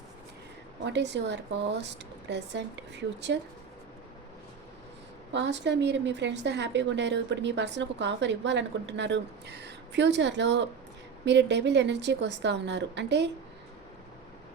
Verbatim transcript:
What is your past, present, future? పాస్ట్లో మీరు మీ ఫ్రెండ్స్తో హ్యాపీగా ఉండారు. ఇప్పుడు మీ పర్సన్కి ఒక ఆఫర్ ఇవ్వాలనుకుంటున్నారు. ఫ్యూచర్లో మీరు డెవిల్ ఎనర్జీకి వస్తూ ఉన్నారు. అంటే